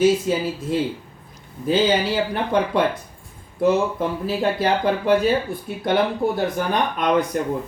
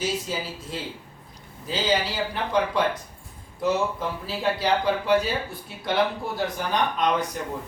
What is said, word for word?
उद्देश्य यानी ध्येय, ध्येय यानी अपना पर्पज। तो कंपनी का क्या पर्पज है उसकी कलम को दर्शाना आवश्यक होता है।